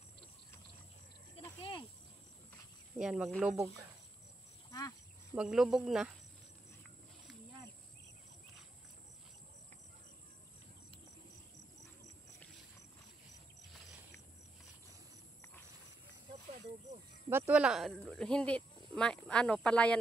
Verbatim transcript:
Yan, maglubog. Ha? Maglubog na. Yan. Ba't wala, hindi, ma, ano, palayan